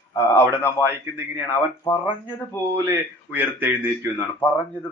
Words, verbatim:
അവിടെ നാം വായിക്കുന്നത് ഇങ്ങനെയാണ്, അവൻ പറഞ്ഞതുപോലെ ഉയർത്തെഴുന്നേറ്റു എന്നാണ്. പറഞ്ഞത്